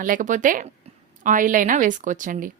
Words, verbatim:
లేకపోతే ఆయిల్ అయినా వేసుకోవచ్చండి.